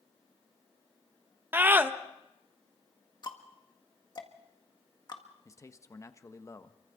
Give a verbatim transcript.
Ah! His tastes were naturally low.